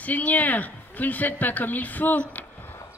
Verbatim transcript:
Seigneur, vous ne faites pas comme il faut.